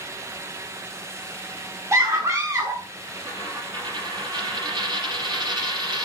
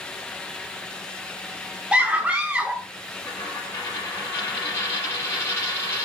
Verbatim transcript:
(no speech)